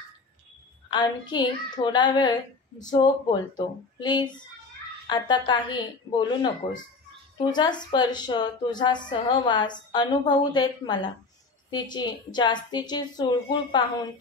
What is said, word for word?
आणखी थोडा वेळ झोप बोलतो. प्लीज आता काही बोलू नकोस. तुझा स्पर्श, तुझा सहवास अनुभवू देत मला. तिची जास्तीची चुळबुळ पाहून